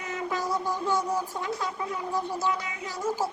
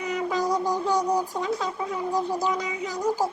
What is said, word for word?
বাইরে বের হয়ে গিয়েছিলাম, তারপর ভাবলাম যে ভিডিও না হয়নি